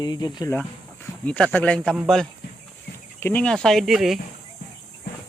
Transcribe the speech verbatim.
Diyod sila. Ngita taglayang tambal. Kini nga side diri.